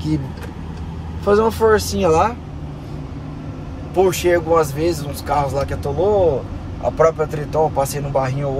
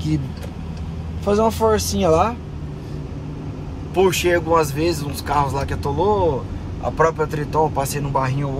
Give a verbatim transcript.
que fazer uma forcinha lá. Puxei algumas vezes uns carros lá que atolou. A própria Triton, passei num barrinho ou